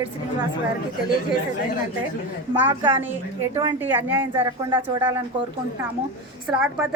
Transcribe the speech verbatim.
శ్రీనివాస్ గారికి తెలియజేసేది ఏంటంటే మాకు కానీ ఎటువంటి అన్యాయం జరగకుండా చూడాలని కోరుకుంటున్నాము. స్లాట్